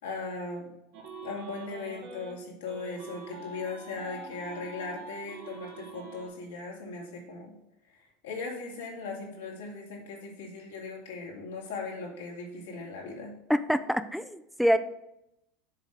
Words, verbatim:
a a un buen de eventos y todo eso, que tu vida sea de que arreglarte, tomarte fotos y ya se me hace como ellas dicen, las influencers dicen que es difícil, yo digo que no saben lo que es difícil en la vida. Sí, hay